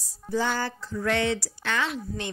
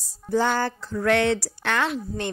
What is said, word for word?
black, red and navy.